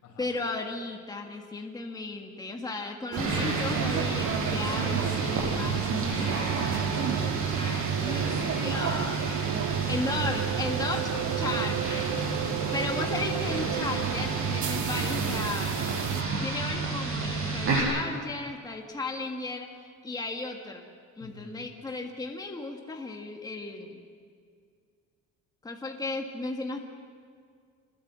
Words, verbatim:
Pero ahorita, recientemente, o sea, con los chicos el Dodge, el Dodge Charger. Pero vos sabés que el Charger tiene varios modelos. Está el Charger, está el Challenger y hay otro, ¿me entendéis? Pero el que me gusta es el, el... ¿Cuál fue el que mencionaste?